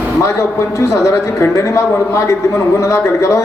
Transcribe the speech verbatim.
माझ्या पंचवीस हजाराची खंडणी माग मागितली म्हणून गुन्हा दाखल केला.